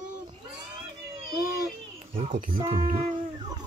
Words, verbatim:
여기가 개미통이래?